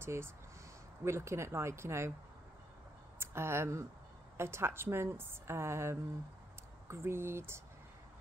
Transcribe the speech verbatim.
We're looking at, like, you know, um, attachments, um, greed,